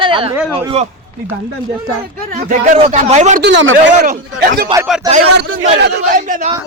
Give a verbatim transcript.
వస్తలేదా నీ దండం చేస్తా దగ్గర భయపడుతుందా? భయపడుతుందా?